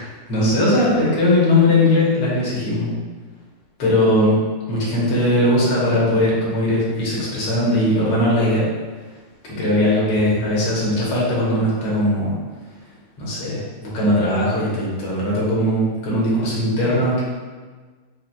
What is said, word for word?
No sé, o sea, creo que el nombre en inglés es clasicismo, pero mucha gente lo usa para poder como ir, irse expresando y ordenar la idea, que creo que es algo que a veces hace mucha falta cuando uno está como, no sé, buscando trabajo y está todo el rato como con un discurso interno